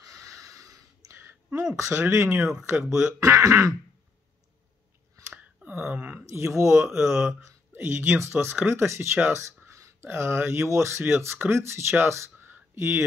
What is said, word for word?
Ну, к сожалению, как бы его единство скрыто сейчас, его свет скрыт сейчас, и